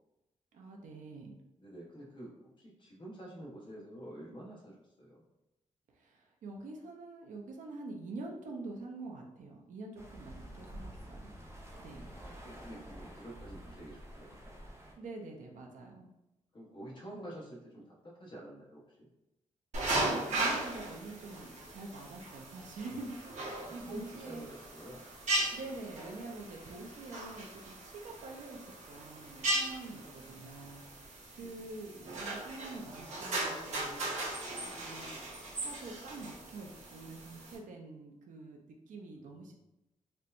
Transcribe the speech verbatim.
아 네. 네네. 근데 그 혹시 지금 사시는 곳에서 얼마나 사셨어요? 여기 사는 여기서는 한 이 년 정도 산 것 같아요. 이 년 쪼끔 넘게 살았어요. 네. 아 그렇군요. 그럼 그전까지 미국에 계셨고요. 네네네. 맞아요. 그럼 거기 처음 가셨을 때 좀 답답하지 않았나요 혹시? 어 생각보다 너무 좀 잘 맞았어요 사실. 이 아 좀 잘 도시에 맞았어요? 네네. 왜냐하면 이제 도시에 좀 치가 깔려 있었던 상황이거든요. 그 일을 하면서 이 차도 꽉 막혀 있고 밀폐된 그 느낌이 너무